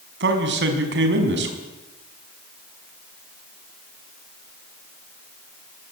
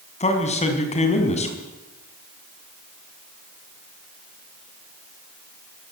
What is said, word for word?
Thought you said you came in this week.